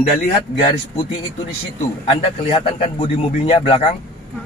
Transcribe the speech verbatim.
Anda lihat garis putih itu di situ. Anda kelihatan kan bodi mobilnya belakang?